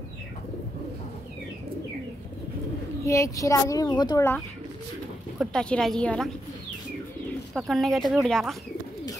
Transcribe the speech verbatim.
ये एक चिराजी भी बहुत बड़ा, कुट्टा चिराजी वाला, पकड़ने गए तो भी उड़ जा रहा।